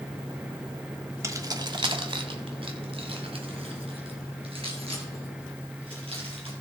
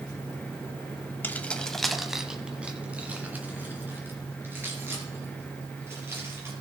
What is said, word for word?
(no speech)